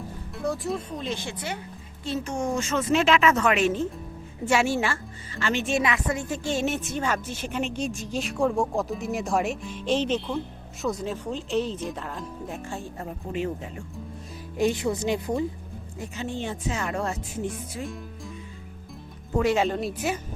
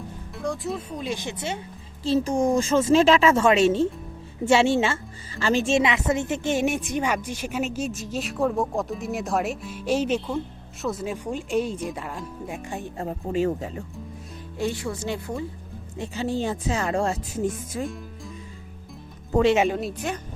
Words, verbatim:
প্রচুর ফুল এসেছে, কিন্তু সজনে ডাঁটা ধরেনি। জানি না, আমি যে নার্সারি থেকে এনেছি ভাবছি সেখানে গিয়ে জিজ্ঞেস করব কতদিনে ধরে। এই দেখুন সজনে ফুল, এই যে দাঁড়ান দেখাই, আবার পড়েও গেল। এই সজনে ফুল এখানেই আছে, আরও আছে নিশ্চয়ই, পড়ে গেল নিচে।